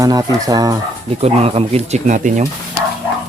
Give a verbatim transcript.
natin sa likod mga kamukil. Check natin yung